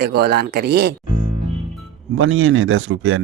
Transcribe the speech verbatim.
Call on करिए। बनिए ने दस रुपया